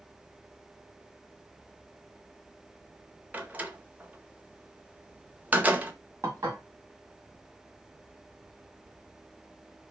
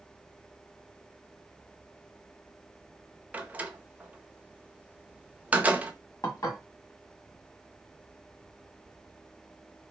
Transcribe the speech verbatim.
(no speech)